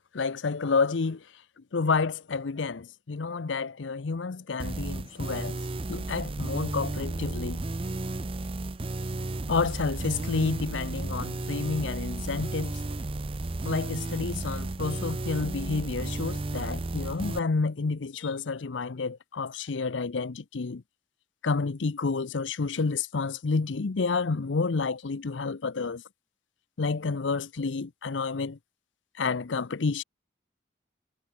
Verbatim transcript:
Like psychology provides evidence, you know, that uh, humans can be influenced to act more cooperatively or selfishly depending on framing and incentives. Like studies on prosocial behavior shows that, you know, when individuals are reminded of shared identity, community goals, or social responsibility, they are more likely to help others. Like conversely, anonymity and competition